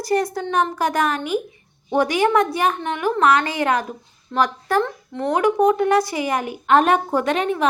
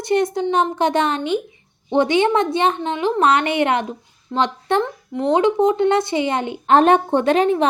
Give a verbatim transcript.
చేస్తున్నాం కదా అని ఉదయం మధ్యాహ్నాలు మానేయరాదు, మొత్తం మూడు పూటలా చేయాలి. అలా కుదరని